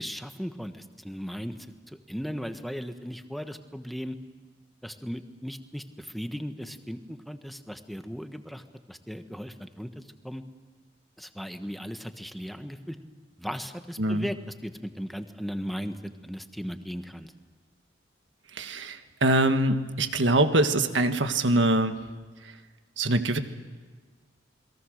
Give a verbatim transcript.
es schaffen konntest, diesen Mindset zu ändern, weil es war ja letztendlich vorher das Problem, dass du mit nicht, nicht Befriedigendes finden konntest, was dir Ruhe gebracht hat, was dir geholfen hat, runterzukommen. Das war irgendwie, alles hat sich leer angefühlt. Was hat es Mhm. bewirkt, dass du jetzt mit einem ganz anderen Mindset an das Thema gehen kannst? Ähm, ich glaube, es ist einfach so eine so eine gewi